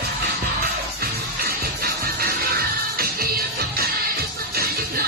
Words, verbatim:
(no speech)